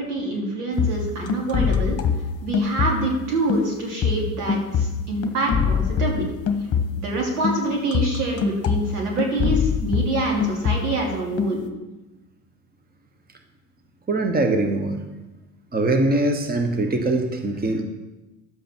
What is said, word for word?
influence is unavoidable, we have the tools to shape that impact positively. The responsibility is shared between celebrities, media, and society as a whole. Couldn't agree more. Awareness and critical thinking